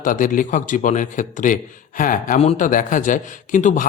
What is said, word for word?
তাদের লেখক জীবনের ক্ষেত্রে। হ্যাঁ, এমনটা দেখা যায়, কিন্তু